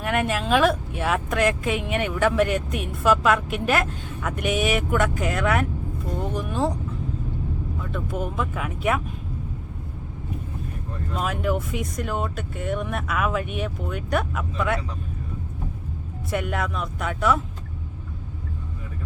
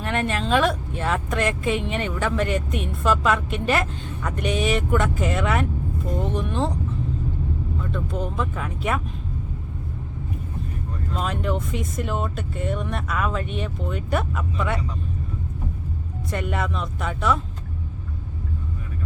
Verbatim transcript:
അങ്ങനെ ഞങ്ങൾ യാത്രയൊക്കെ ഇങ്ങനെ ഇവിടം വരെ എത്തി. ഇൻഫോ പാർക്കിൻ്റെ അതിലേക്കൂടെ കയറാൻ പോകുന്നു. അങ്ങോട്ട് പോകുമ്പോൾ കാണിക്കാം. മോൻ്റെ ഓഫീസിലോട്ട് കയറുന്ന ആ വഴിയെ പോയിട്ട് അപ്പുറം ചെല്ലാന്നോർത്താട്ടോ.